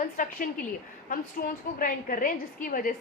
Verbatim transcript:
construction के लिए हम स्टोन्स को ग्राइंड कर रहे हैं, जिसकी वजह